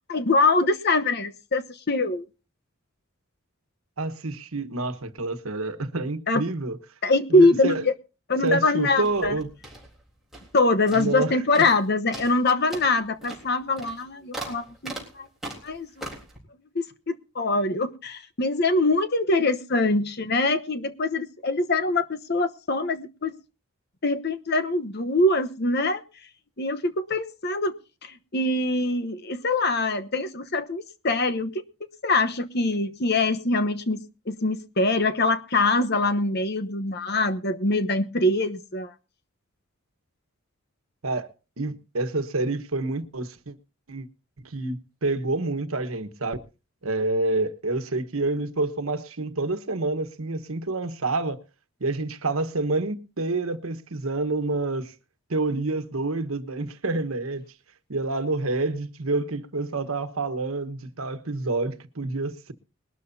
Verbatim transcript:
Igual The Severance, você assistiu? Assisti. Nossa, aquela série é incrível. É incrível. Você, eu não dava nada. Ou... Todas as Nossa. duas temporadas. Né? Eu não dava nada. Passava lá e eu falava que mais um escritório. Mas é muito interessante, né? Que depois eles, eles eram uma pessoa só, mas depois, de repente, eram duas, né? E eu fico pensando, e, e sei lá, tem um certo mistério. O que, que você acha que, que é esse, realmente esse mistério? Aquela casa lá no meio do nada, no meio da empresa? É, e essa série foi muito assim, que pegou muito a gente, sabe? É, eu sei que eu e minha esposa fomos assistindo toda semana, assim, assim que lançava, e a gente ficava a semana inteira pesquisando umas teorias doidas da internet, ia lá no Reddit ver o que, que o pessoal tava falando de tal episódio que podia ser.